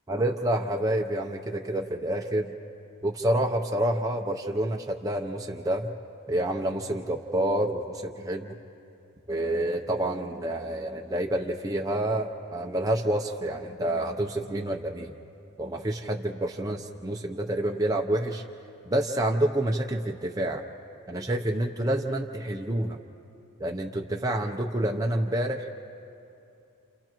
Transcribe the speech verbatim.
هنطلع حبايب يا عم كده كده في الاخر. وبصراحه بصراحه برشلونه شاد لها الموسم ده، هي عامله موسم جبار وموسم حلو. وطبعا يعني اللعيبه اللي فيها ملهاش وصف، يعني انت هتوصف مين ولا مين؟ وما فيش حد في برشلونه الموسم ده تقريبا بيلعب وحش. بس عندكم مشاكل في الدفاع، انا شايف ان انتوا لازما تحلوها، لان انتوا الدفاع عندكم، لان انا امبارح